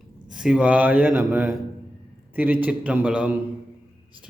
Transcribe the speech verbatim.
சிவாய நம. திருச்சிற்றம்பலம். ஸ்ரீ